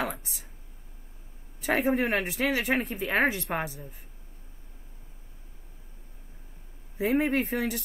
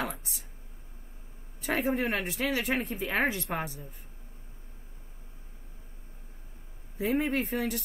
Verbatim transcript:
balance. Trying to come to an understanding. They're trying to keep the energies positive. They may be feeling just